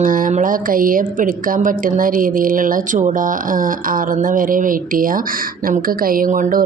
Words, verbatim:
നമ്മളെ കയ്യെ പിടിക്കാൻ പറ്റുന്ന രീതിയിലുള്ള ചൂടാ ആറുന്ന വരെ വെയിറ്റ് ചെയ്യുക. നമുക്ക് കൈയും കൊണ്ട്